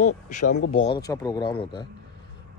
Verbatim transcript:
तो शाम को बहुत अच्छा प्रोग्राम होता है